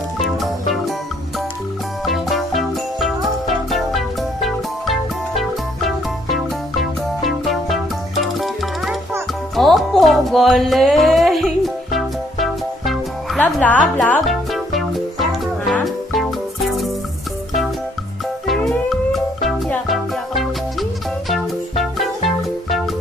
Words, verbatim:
Opo, galing. Love, love, love. Ha? Yakap, yakap.